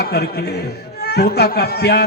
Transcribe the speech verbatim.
करके पोता का प्यार